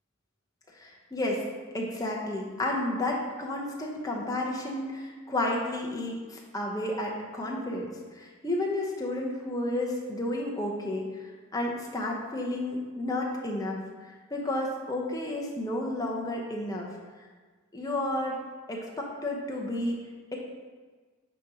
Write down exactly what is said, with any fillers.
Yes, exactly. And that constant comparison quietly eats away at confidence. Even a student who is doing okay and start feeling not enough because okay is no longer enough. You are expected to be